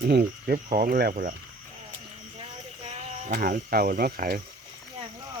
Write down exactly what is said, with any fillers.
เก็บของแล้วพุ่นละอาหารเก่ามาขาย